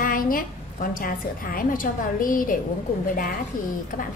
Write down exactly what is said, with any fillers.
Nhé. Còn trà sữa Thái mà cho vào ly để uống cùng với đá thì các bạn